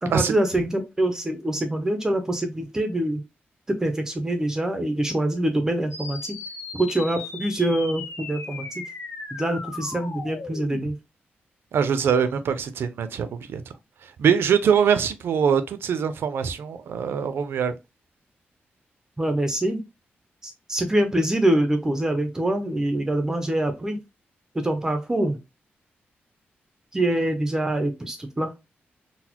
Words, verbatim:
À partir de la cinquième et au, sé- au secondaire, tu as la possibilité de te perfectionner déjà et de choisir le domaine informatique, où tu auras plusieurs cours d'informatique. Là, le coefficient devient plus élevé. Ah, je ne savais même pas que c'était une matière obligatoire. Mais je te remercie pour euh, toutes ces informations, euh, Romuald. Voilà, merci. C'est fut un plaisir de, de causer avec toi et également j'ai appris de ton parcours qui est déjà époustouflant.